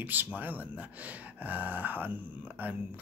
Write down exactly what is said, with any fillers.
Keep smiling. Uh, I'm, I'm